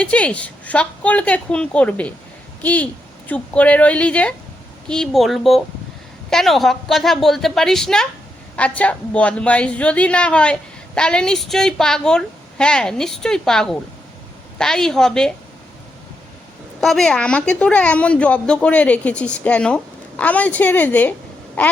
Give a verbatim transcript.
দেখেছিস সকলকে খুন করবে, কি চুপ করে রইলি যে? কি বলবো, কেন হক কথা বলতে পারিস না? আচ্ছা বদমাইশ যদি না হয় তাহলে নিশ্চয়ই পাগল। হ্যাঁ নিশ্চয়ই পাগল, তাই হবে। তবে আমাকে তোরা এমন জব্দ করে রেখেছিস কেন? আমায় ছেড়ে দে।